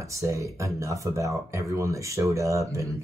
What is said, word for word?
say enough about everyone that showed up and